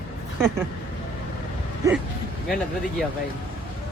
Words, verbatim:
મહેનત વધી ગયા ભાઈ.